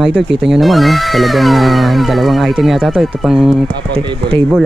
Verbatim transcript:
Idol, kita nyo naman, oh. Talagang uh, dalawang item yata to. Ito pang table. table.